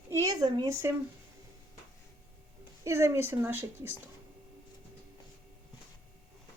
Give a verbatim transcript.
І замісимо, і замісимо наше тісто.